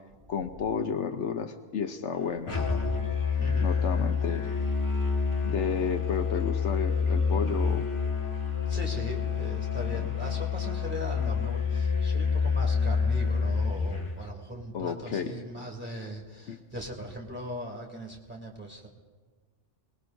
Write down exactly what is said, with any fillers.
con pollo, verduras y está bueno. Notamente. De, pero ¿te gusta el, el pollo? Sí, sí, eh, está bien. Las sopas en general, no, me- soy un poco más carnívoro, o a lo mejor un plato Ok. así más de, de ese, por ejemplo, aquí en España, pues